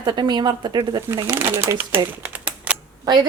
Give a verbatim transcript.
വറുത്തിട്ട് മീൻ വറുത്തിട്ട് എടുത്തിട്ടുണ്ടെങ്കിൽ നല്ല ടേസ്റ്റ് ആയിരിക്കും. അപ്പോൾ ഇത്